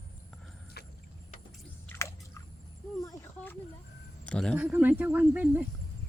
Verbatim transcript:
นู่นมาอีกคอกนึงแล้วต่อแล้วกำลังจะวันเป็นเลย